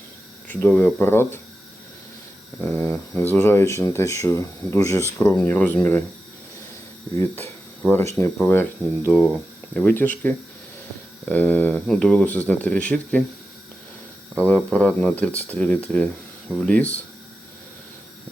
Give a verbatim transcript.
чудовий апарат. Незважаючи на те, що дуже скромні розміри від варочної поверхні до витяжки, ну, довелося зняти решітки, але апарат на тридцять три літри вліз.